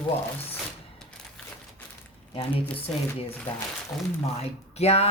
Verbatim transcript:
was. Yeah, I need to save this back. Oh my god.